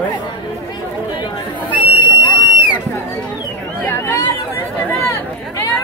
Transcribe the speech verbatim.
Right?